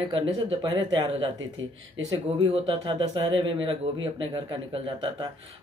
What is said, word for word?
करने से पहले तैयार हो जाती थी। जैसे गोभी होता था, दशहरे में मेरा गोभी अपने घर का निकल जाता था